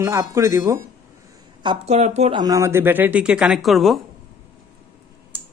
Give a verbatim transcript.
Up করে দিব। Up করার পর আমরা আমাদের ব্যাটারিটিকে কানেক্ট করব।